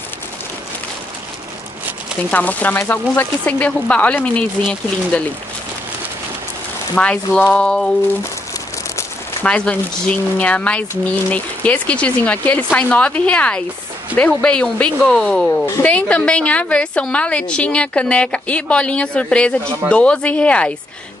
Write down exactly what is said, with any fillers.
Tentar mostrar mais alguns aqui sem derrubar. Olha a minizinha que linda ali. Mais LOL. Mais Vandinha, mais Minnie. E esse kitzinho aqui, ele sai nove reais. Derrubei um, bingo! Tem também a versão maletinha, caneca e bolinha surpresa de doze reais.